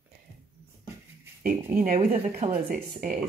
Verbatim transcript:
it, you know, with other colours, it's it